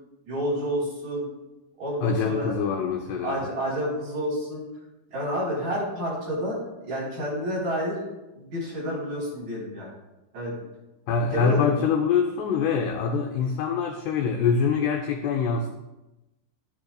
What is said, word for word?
Yolcu olsun. Ondan Acem sonra kızı var mesela. Ac- Acem Kızı olsun. Yani abi her parçada yani kendine dair bir şeyler buluyorsun diyelim yani. Yani Her, genel her olarak parçada buluyorsun ve adı insanlar şöyle özünü gerçekten yansıtıyor.